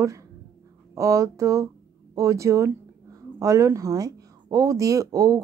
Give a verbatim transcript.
অত ওজন অলন হয় ও দিয়ে ও